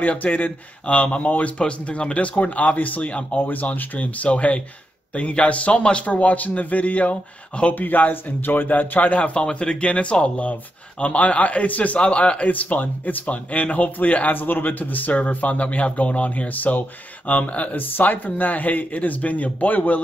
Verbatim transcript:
updated. Um, I'm always posting things on my Discord, and obviously I'm always on stream. So hey, thank you guys so much for watching the video. I hope you guys enjoyed that. Try to have fun with it. Again, it's all love. Um, I, I it's just I, I, it's fun. It's fun, and hopefully it adds a little bit to the server fun that we have going on here. So um, aside from that, hey, it has been your boy Willie.